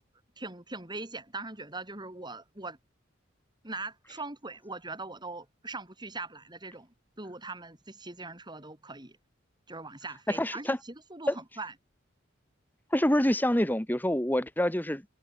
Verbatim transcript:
挺挺危险。当时觉得就是我我拿双腿，我觉得我都上不去下不来的这种路，他们骑自行车都可以就是往下飞，而且骑的速度很快。它是不是就像那种，比如说我知道就是